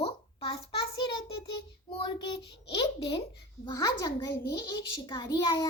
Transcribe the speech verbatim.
वो पास पास ही रहते थे मोर के। एक दिन वहाँ जंगल में एक शिकारी आया।